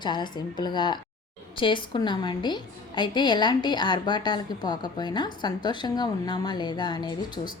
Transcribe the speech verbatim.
చాలా సింపుల్గా చేసుకున్నామండి. అయితే ఎలాంటి ఆర్భాటాలకి పోకపోయినా సంతోషంగా ఉన్నామా లేదా అనేది చూస్తూ